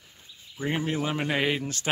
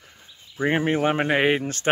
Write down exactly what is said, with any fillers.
bringing me lemonade and stuff.